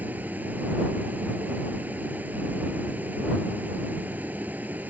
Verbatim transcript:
(no speech)